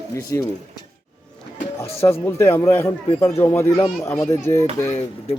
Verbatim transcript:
ডিসিএমও আশ্বাস বলতে আমরা এখন পেপার জমা দিলাম, আমাদের যে